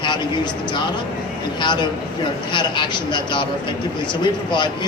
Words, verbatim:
how to use the data and how to, you know, how to action that data effectively. So we provide